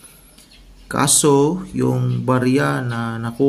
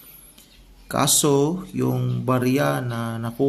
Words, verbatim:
Kaso, yung barya na nakuha